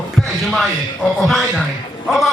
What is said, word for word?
Pay Jamaye or Haidai.